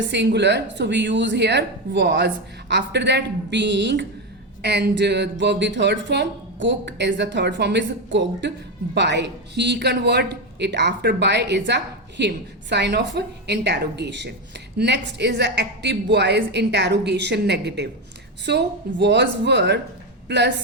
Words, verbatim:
singular, so we use here was. After that, being and uh, verb the third form, cook as the third form is cooked by. He convert it after by is a him, sign of interrogation. Next is the active voice interrogation negative. So was, were plus